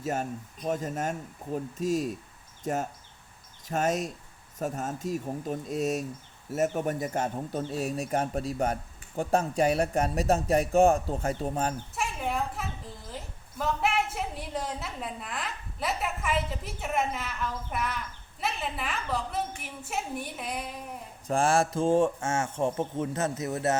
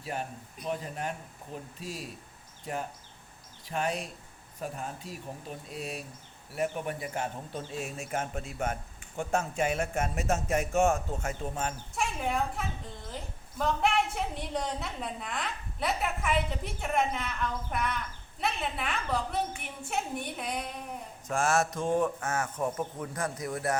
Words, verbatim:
ยันเพราะฉะนั้นคนที่จะใช้สถานที่ของตนเองและก็บรรยากาศของตนเองในการปฏิบัติก็ตั้งใจละกันไม่ตั้งใจก็ตัวใครตัวมันใช่แล้วท่านเอ๋ยบอกได้เช่นนี้เลยนั่นแหละนะแล้วแต่ใครจะพิจารณาเอาครานั่นแหละนะบอกเรื่องจริงเช่นนี้แหละสาธุอ่าขอบพระคุณท่านเทวดา